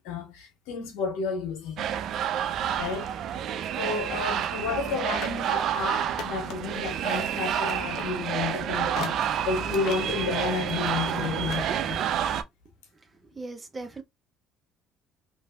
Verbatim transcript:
uh, things what you are using, right? So, uh, what is the one art that you know that one passion that you wanted to learn, like you want to learn and you want to do in your life? Yes, definitely.